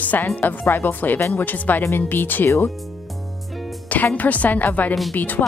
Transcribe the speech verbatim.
percent of riboflavin, which is vitamin B two, ten percent of vitamin B twelve,